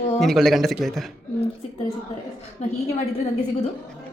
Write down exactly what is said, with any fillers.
ನಿನಗೆ ಒಳ್ಳೆ ಗಂಡ ಸಿಕ್ಲಾಯ್ತಾ? ಸಿಗ್ತಾರೆ ಸಿಗ್ತಾರೆ. ಹೀಗೆ ಮಾಡಿದರೆ ನನಗೆ ಸಿಗೋದು